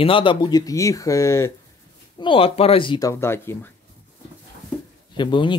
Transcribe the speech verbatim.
И надо будет их, ну, от паразитов дать им. Чтобы у них